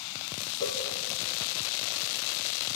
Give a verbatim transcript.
(no speech)